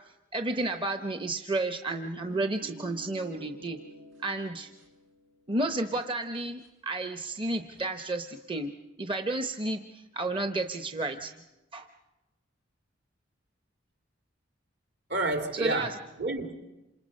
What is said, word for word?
Everything about me is fresh and I'm ready to continue with the day. And most importantly, I sleep. That's just the thing. If I don't sleep, I will not get it right. All right, So yeah. that's When